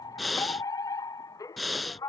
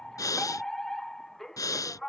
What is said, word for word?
(no speech)